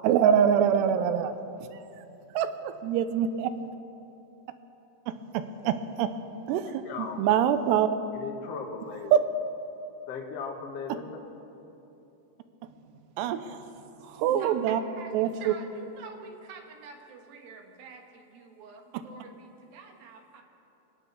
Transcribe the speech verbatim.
Yes, ma'am. My fault. Get in trouble, lady. Thank y'all for letting me. Uh, oh, that, that's true. You know we coming up the rear, backing you up. Glory be to God. Now,